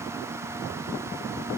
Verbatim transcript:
(no speech)